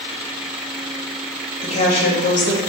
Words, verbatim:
The cashier closed the